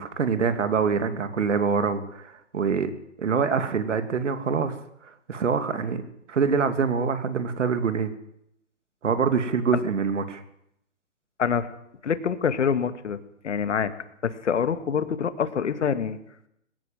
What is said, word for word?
كان يدافع بقى ويرجع كل لعيبه ورا و- واللي هو يقفل بقى الدنيا وخلاص. بس هو خ- يعني فضل يلعب زي ما هو لحد ما استقبل جونين، فهو برضه يشيل جزء من الماتش. انا فليك ممكن اشيله الماتش ده يعني معاك، بس اروخو برضو ترقص ترقيصه يعني.